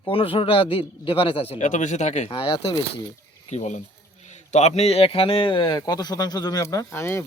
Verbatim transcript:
পনেরোশো টাকা ডিফারেন্স আছে। এত বেশি থাকে? হ্যাঁ এত বেশি। কি বলেন? তো আপনি এখানে কত শতাংশ জমি আপনার? আমি